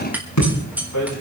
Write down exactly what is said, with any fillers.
(no speech)